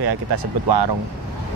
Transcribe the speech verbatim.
ya kita sebut warung.